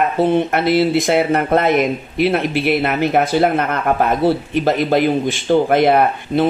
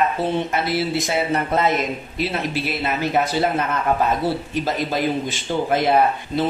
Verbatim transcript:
Kung ano yung desire ng client, yun ang ibigay namin. Kaso lang nakakapagod. Iba-iba yung gusto. Kaya nung